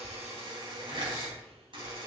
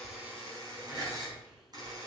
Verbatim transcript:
(no speech)